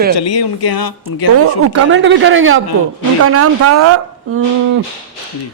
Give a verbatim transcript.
तो चलिए उनके यहाँ उनके यहाँ कमेंट भी करेंगे आपको। उनका नाम था